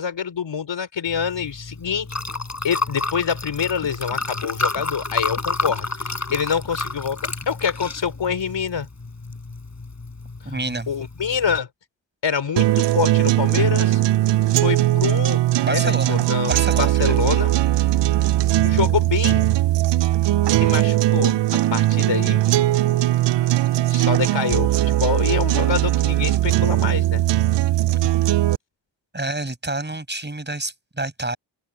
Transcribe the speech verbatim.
zagueiro do mundo naquele ano seguinte. Ele, depois da primeira lesão, acabou o jogador. Aí eu concordo. Ele não conseguiu voltar. É o que aconteceu com o Henry Mina. Mina. O Mina era muito forte no Palmeiras. Foi pro Barcelona. Barcelona. Jogou bem. Se machucou. A partir daí só decaiu o futebol. E é um jogador que ninguém especula mais, né? É, ele tá num time da, da Itália.